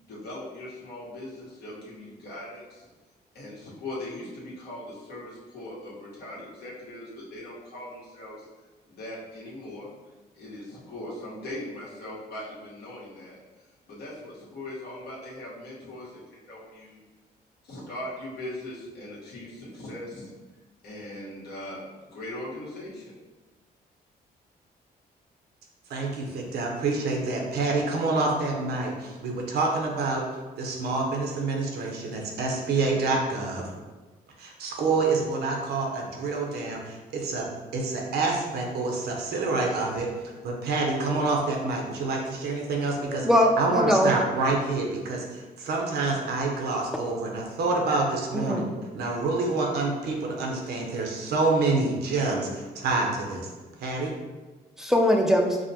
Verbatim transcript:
develop your small business. They'll give you guidance and support. They used to be called the Service Corps of Retired Executives, but they don't call themselves that anymore. It is SCORE. So I'm dating myself by even knowing that. But that's what SCORE is all about. They have mentors that can help you start your business and achieve success, and uh, great organization. Thank you, Victor. I appreciate that. Patty, come on off that mic. We were talking about the Small Business Administration. That's S B A dot gov. SCORE is what I call a drill down. It's a it's an aspect or a subsidiary of it. But Patty, come on off that mic. Would you like to share anything else? Because well, I want to no. stop right here, because sometimes I gloss over, and I thought about this morning, mm-hmm. and I really want people to understand there's so many gems tied to this. Patty? So many gems.